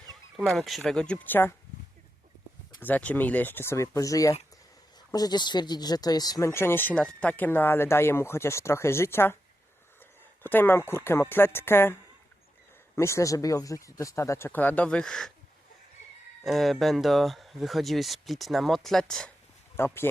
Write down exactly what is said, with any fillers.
Tu mamy krzywego dziubcia. Zobaczymy, ile jeszcze sobie pożyje. Możecie stwierdzić, że to jest męczenie się nad ptakiem, no ale daje mu chociaż trochę życia. Tutaj mam kurkę motletkę. Myślę, żeby ją wrzucić do stada czekoladowych. Będą wychodziły split na motlet. O, pięknie.